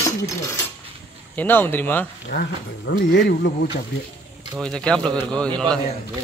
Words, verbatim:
என்ன ஆகும் தெரியுமா? ஏறி உள்ள போச்சு அப்படியே. ஓ இந்த கேப்ல போயிருக்கோ. இது நல்லா